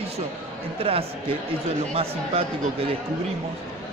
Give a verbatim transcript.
Entraste, eso es lo más simpático que descubrimos,